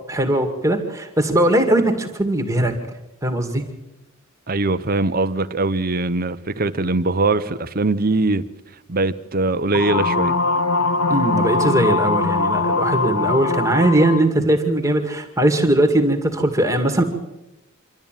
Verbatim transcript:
حلوه وكده، بس بقى قليل قوي انك تشوف فيلم يبهرك، فاهم قصدي؟ ايوه فاهم قصدك قوي، ان فكرة الانبهار في الافلام دي بقت آه، قليلة شوية. مم، ما بقتش زي الاول يعني. لا الواحد الاول كان عادي يعني ان انت تلاقي فيلم جامد. معلش دلوقتي ان انت تدخل في يعني مثلا